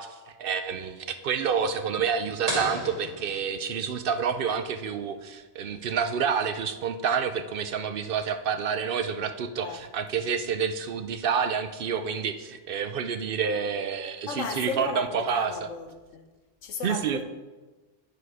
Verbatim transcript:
Ehm, e quello secondo me aiuta tanto perché ci risulta proprio anche più, ehm, più naturale, più spontaneo per come siamo abituati a parlare noi, soprattutto anche se sei del sud Italia, anch'io, quindi eh, voglio dire, ci, Vabbè, ci ricorda un sembra po' casa. chiaro. Ci Sì, sono sì. alcuni.